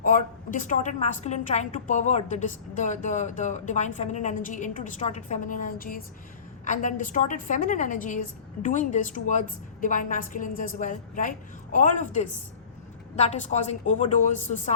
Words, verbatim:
or distorted masculine trying to pervert the, dis- the, the, the divine feminine energy into distorted feminine energies, and then distorted feminine energies doing this towards divine masculines as well, right? All of this that is causing overdose, suicide,